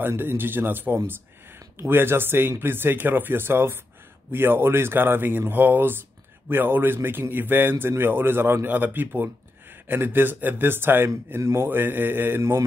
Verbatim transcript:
and the indigenous forms. We are just saying, please take care of yourself. We are always gathering in halls. We are always making events, and we are always around other people. And at this at this time, in more in, in moment.